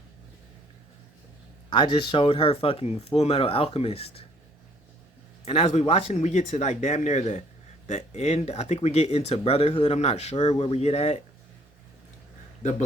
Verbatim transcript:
I just showed her fucking Full Metal Alchemist. And as we watching, we get to like damn near the the end. I think we get into Brotherhood. I'm not sure where we get at.